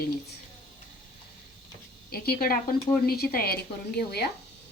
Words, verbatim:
एकीकडे आपण फोडणीची तयारी करून घेऊया.